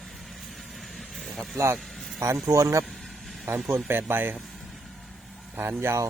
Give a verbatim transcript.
ครับลากผานพรวนครับผานพรวนแปดใบครับผานยาว